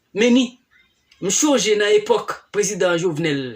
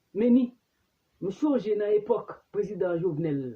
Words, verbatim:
Meni, m'chonge dans l'époque président Jovenel.